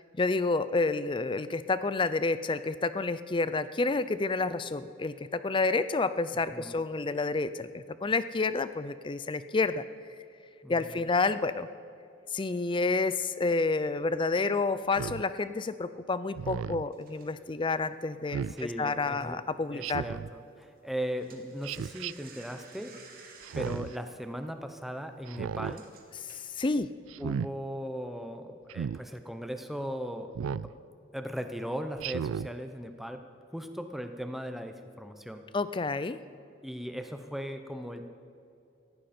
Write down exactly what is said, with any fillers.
Yo digo, el, el que está con la derecha, el que está con la izquierda, ¿quién es el que tiene la razón? El que está con la derecha va a pensar que son el de la derecha, el que está con la izquierda, pues el que dice la izquierda. Y al Ujú. final, bueno, si es eh, verdadero o falso, la gente se preocupa muy poco en investigar antes de empezar Sí, es a, a es publicarlo. cierto. Eh, no sé si te enteraste, pero la semana pasada en Nepal Sí, hubo, eh, pues el Congreso eh, retiró las redes sociales de Nepal justo por el tema de la desinformación. ok. Y eso fue como el